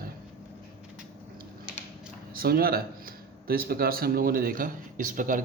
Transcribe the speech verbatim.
है। समझ में आ रहा है? तो इस प्रकार से हम लोगों ने देखा इस प्रकार